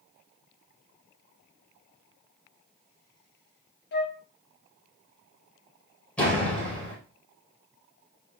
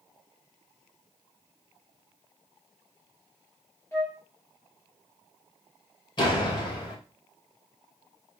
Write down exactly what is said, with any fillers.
(no speech)